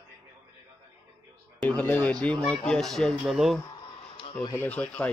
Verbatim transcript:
এইফালে ৰেডি মই পিয়াজ চিয়াজ ললো এইফালে চব খাই